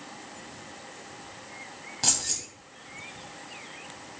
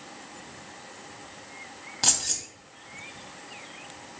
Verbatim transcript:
(no speech)